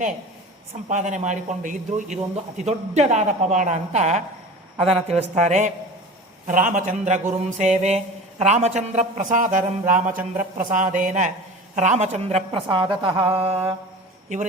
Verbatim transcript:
ಸಂಪಾದನೆ ಮಾಡಿಕೊಂಡು ಇದ್ರು. ಇದೊಂದು ಅತಿ ದೊಡ್ಡದಾದ ಪವಾಡ ಅಂತ ಅದನ್ನು ತಿಳಿಸ್ತಾರೆ. ರಾಮಚಂದ್ರ ಗುರುಂ ಸೇವೆ ರಾಮಚಂದ್ರ ಪ್ರಸಾದರಂ ರಾಮಚಂದ್ರ ಪ್ರಸಾದೇನ ರಾಮಚಂದ್ರ ಪ್ರಸಾದತಃ. ಇವರು